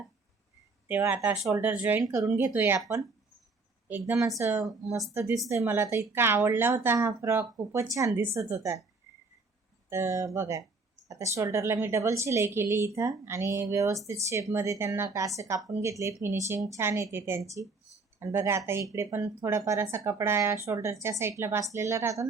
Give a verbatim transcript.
तेव्हा आता shoulder join करून घेतोय आपण. एकदम असं मस्त दिसतोय. मला तर इतका आवडला होता हा फ्रॉक, खूपच छान दिसत होता. तर बघा आता शोल्डरला मी डबल शिलाई केली इथं आणि व्यवस्थित शेपमध्ये त्यांना असं कापून घेतले. फिनिशिंग छान येते त्यांची. आणि बघा आता इकडे पण थोडाफार असा कपडा शोल्डरच्या साईडला बसलेला राहतो ना,